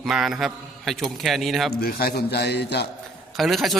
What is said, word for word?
มานะครับให้ชมแค่นี้นะครับหรือใครสนใจจะใครหรือใคร